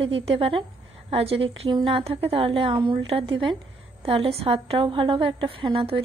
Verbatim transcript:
দিতে পারেন। আর যদি ক্রিম না থাকে তাহলে আমুলটা দিবেন, তাহলে স্বাদটাও ভালো হবে, একটা ফেনা তৈরি